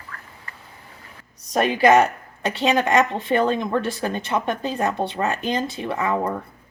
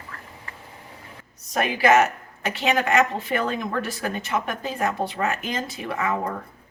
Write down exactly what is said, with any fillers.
So you got a can of apple filling, and we're just going to chop up these apples right into our